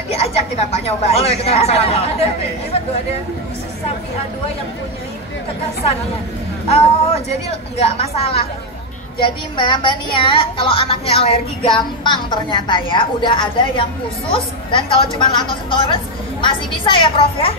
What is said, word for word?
Diajak kita Pak nyobain. Boleh kita ya. Sana. Ada, betul ada khusus sapi A dua yang punya kekasannya. Oh, jadi nggak masalah. Jadi Mbak-mbak nih ya, kalau anaknya alergi gampang ternyata ya. Udah ada yang khusus, dan kalau cuma lactose intolerance masih bisa ya Prof ya?